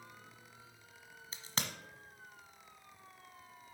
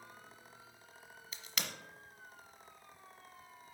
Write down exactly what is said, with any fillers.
(no speech)